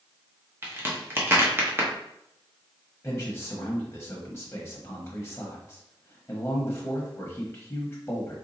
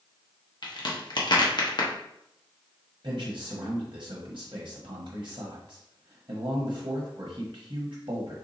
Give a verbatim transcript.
Benches surrounded this open space upon three sides, and along the fourth were heaped huge boulders.